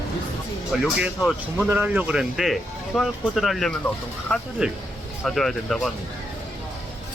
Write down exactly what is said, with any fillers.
여기에서 주문을 하려고 그랬는데 큐알코드를 하려면 어떤 카드를 가져야 된다고 합니다.